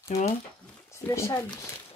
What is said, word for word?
Ja. Så det är kärlek.